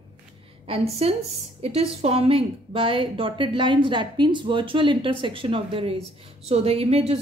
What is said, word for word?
And since it is forming by dotted lines, that means virtual intersection of the rays. So the image is